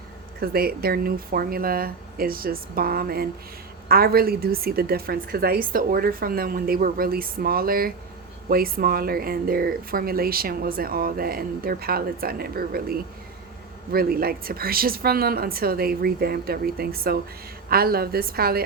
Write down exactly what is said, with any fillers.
because they their new formula is just bomb. And I really do see the difference, because I used to order from them when they were really smaller, way smaller, and their formulation wasn't all that, and their palettes I never really really like to purchase from them until they revamped everything. So I love this palette.